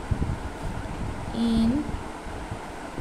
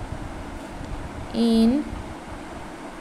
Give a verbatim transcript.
in